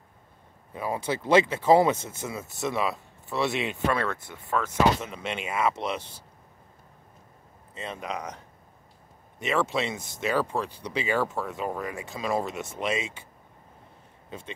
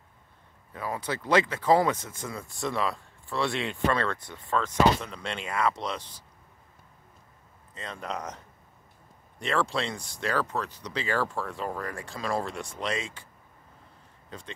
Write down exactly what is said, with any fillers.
You know, it's like Lake Nokomis. It's in the, it's in the for those of you from here, it's far south into Minneapolis. And uh, the airplanes, the airports, the big airport is over there, and they come in over this lake. If they